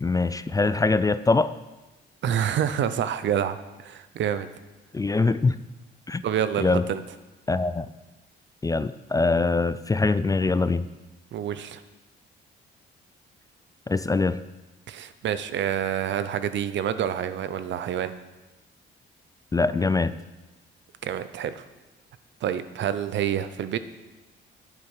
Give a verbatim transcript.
ماشي، هل الحاجة ديت طبق؟ صح جدع. جامد. جامد. طب يلا يلا حط يلا. انت. آه يلا آه في حاجة في دماغي، يلا بينا. قول. اسأل يلا. ماشي، آه، هل الحاجة دي جماد ولا حيوان ولا حيوان؟ لا، جماد. جماد، حلو. طيب هل هي في البيت؟